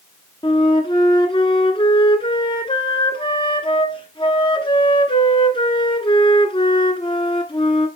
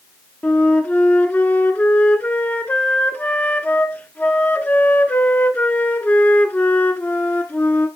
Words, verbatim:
(no speech)